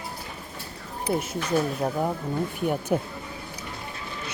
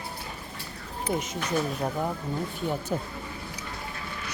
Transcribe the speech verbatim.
beş yüz elli lira bunun fiyatı.